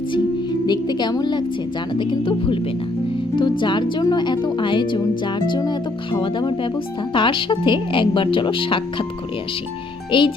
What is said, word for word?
করছি। দেখতে কেমন লাগছে জানাতে কিন্তু ভুলবে না। তো যার জন্য এত আয়োজন, যার জন্য এত খাওয়া দাওয়ার ব্যবস্থা, তার সাথে একবার চলো সাক্ষাৎ করে আসি। এই